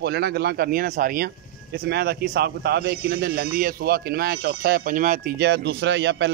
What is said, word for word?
बोलना गल्लां करनियां ने सारियां। इस मैं दा की हिसाब किताब है, किन्ने दिन लैंदी है, सुबह किनवा है, चौथा है, पंजवा है, तीजा है, दूसरा है या पहला